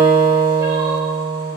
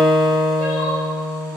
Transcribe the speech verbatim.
(no speech)